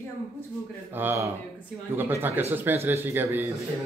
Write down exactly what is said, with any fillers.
हम कुछ बुक रहता है क्योंकि पता है सस्पेंस रेसी का भी